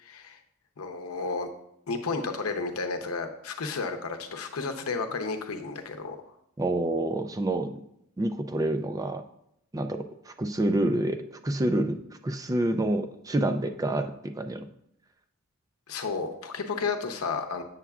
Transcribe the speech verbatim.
のにポイント取れるみたいなやつが複数あるからちょっと複雑で分かりにくいんだけど、おー、そのにこ取れるのが、なんだろう、複数ルールで、複数ルール、複数の手段でがあるっていう感じなの。そう、ポケポケだとさ、あの